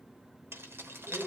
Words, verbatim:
(no speech)